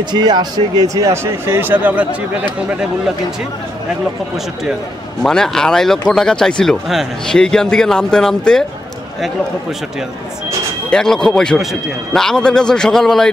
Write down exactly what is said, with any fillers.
আসছি গেছি আসি সেই হিসাবে আমরা চিপ রেটে কম রেটে গরুগুলো কিনছি এক লক্ষ পঁয়ষট্টি হাজার মানে আড়াই লক্ষ টাকা চাইছিল হ্যাঁ সেইখান থেকে নামতে নামতে এক লক্ষ পঁয়ষট্টি হাজার এক লক্ষ পঁয়ষট্টি না আমাদের কাছে সকালবেলায়